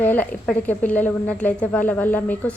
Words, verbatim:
ఒకవేళ ఇప్పటికే పిల్లలు ఉన్నట్లయితే వాళ్ళ వల్ల మీకు